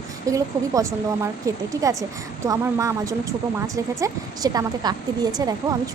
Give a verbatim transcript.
এগুলো খুবই পছন্দ আমার খেতে, ঠিক আছে। তো আমার মা আমার জন্য ছোটো মাছ রেখেছে, সেটা আমাকে কাটতে দিয়েছে। দেখো আমি